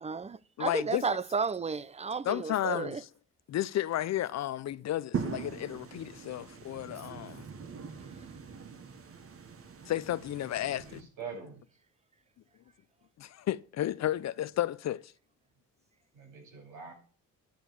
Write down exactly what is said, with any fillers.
Uh, I think Like that's this how the song went. I don't think it was stuttering. sometimes this shit right here um redoes it, so like it, it'll repeat itself or it'll, um say something you never asked It's it. stuttering. her, her got that stutter touch. That bitch a lot.